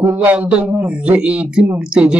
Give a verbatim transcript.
kullandığı yüz yüze eğitim bitecek.